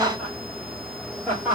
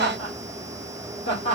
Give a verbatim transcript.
(no speech)